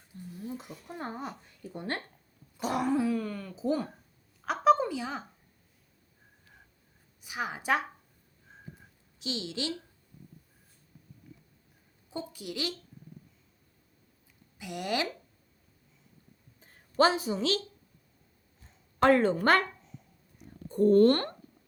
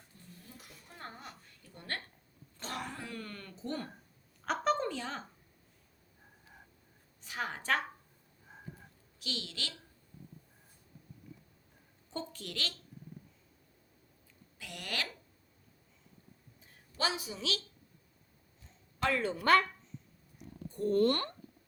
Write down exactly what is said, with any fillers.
음, 그렇구나. 이거는 곰, 곰. 아빠 곰이야. 사자, 기린, 코끼리, 뱀, 원숭이, 얼룩말, 곰,